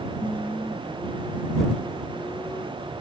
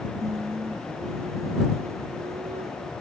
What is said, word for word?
(no speech)